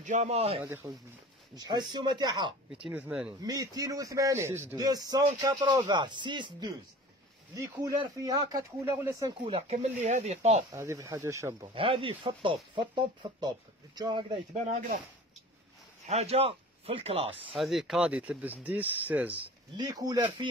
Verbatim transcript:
جماهير غادي ياخذ شحال السومه تاعها؟ مئتين وثمانين مئتين وثمانين مئتين وثمانين ستة اثناش لي كولار فيها كات كولار ولا سان كولار. كمل لي هذه طوب، هذه في الحاجه الشابه، هذه في الطوب في الطوب في الطوب شو هكذا يتبان هكذا حاجه في الكلاس. هذه كادي تلبس عشرة ستة عشر لي كولار فيها